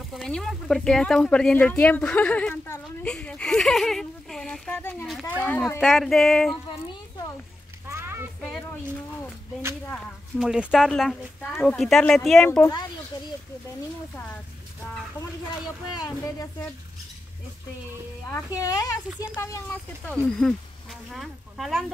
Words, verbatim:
Venimos porque, porque ya no, estamos perdiendo el tiempo. Pantalones y después, buenas tardes, buenas tardes. Buenas tardes. Con permiso. Espero y no venir a molestarla, molestarla o quitarle al tiempo. Contrario, querido, que venimos a, a, como dijera yo, pues en vez de hacer, este, a que ella se sienta bien más que todo. Uh-huh. Ajá. Jalando.